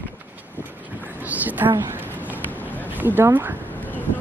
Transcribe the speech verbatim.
Там и дом.